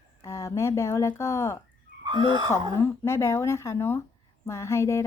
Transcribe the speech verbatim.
แม่แบ๊วแล้วก็ลูกของแม่แบ๊วนะคะเนาะมาให้ได้